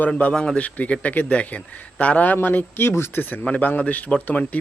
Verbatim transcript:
করেন বা বাংলাদেশ ক্রিকেটটাকে দেখেন, তারা মানে কি বুঝতেছেন, মানে বাংলাদেশ বর্তমান